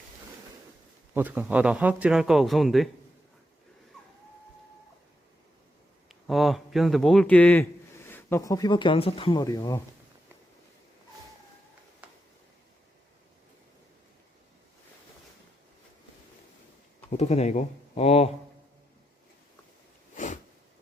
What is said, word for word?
어떡하, 아, 나 하악질 할까 무서운데. 아, 미안한데 먹을게. 나 커피밖에 안 샀단 말이야. 어떡하냐 이거. 아